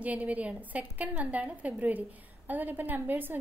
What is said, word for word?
ജനുവരിയാണ്. Second മന്താണ് ഫെബ്രുവരി. അതുപോലെ ഇപ്പോൾ numbers